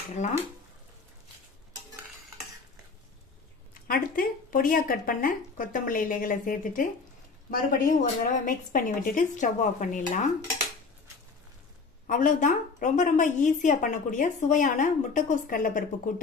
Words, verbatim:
விட்டுறலாம். அடுத்து பொடியாக கட் பண்ண கொத்தமல்லி இலைகளை சேர்த்துட்டு மறுபடியும் ஒரு தடவை மிக்ஸ் பண்ணி விட்டுட்டு ஸ்டவ் ஆஃப் பண்ணிடலாம். அவ்வளவுதான். ரொம்ப ரொம்ப ஈஸியாக பண்ணக்கூடிய சுவையான முட்டைக்கோஸ் கடலைப்பருப்பு கூட்டு